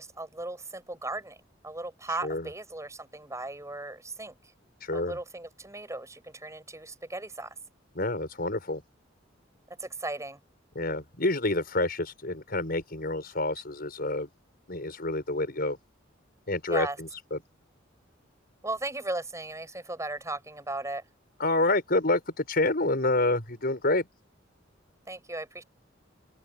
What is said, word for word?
just a little simple gardening, a little pot of Sure. basil or something by your sink, a Sure. little thing of tomatoes you can turn into spaghetti sauce. Yeah, that's wonderful. That's exciting. Yeah. Usually the freshest and kind of making your own sauces is, uh, is really the way to go. And dressings, Yes. but Well, thank you for listening. It makes me feel better talking about it. all right, good luck with the channel, and, uh, you're doing great. Thank you. I appreciate